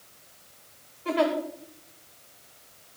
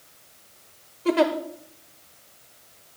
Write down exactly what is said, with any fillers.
(no speech)